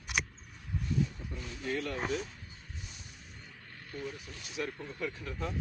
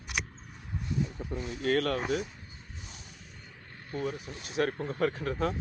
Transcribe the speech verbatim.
அதுக்கப்புறம் ஏழாவது பூவரசன் சாரி பொங்கப்பருக்குன்றது தான்